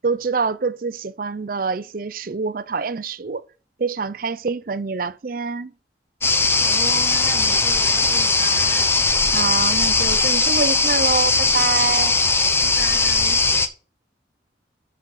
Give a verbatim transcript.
都知道各自喜欢的一些食物和讨厌的食物，非常开心和你聊天。好哦，那我们就聊到这里吧。好，那就祝你生活愉快喽，拜拜。拜拜。